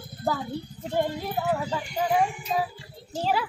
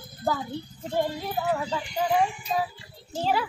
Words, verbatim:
ಬಾರಿ ಕುದುರೆಯಲ್ಲಿ ಬಾವ ಬರ್ತಾರಂತ ನೀರ